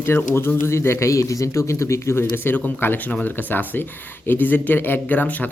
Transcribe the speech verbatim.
এটার ওজন যদি দেখাই এই ডিজাইনটাও কিন্তু বিক্রি হয়ে গেছে, এরকম কালেকশন আমাদের কাছে আছে। এই ডিজাইনটার এক গ্রাম